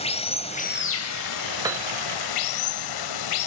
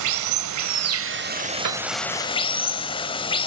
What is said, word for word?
(no speech)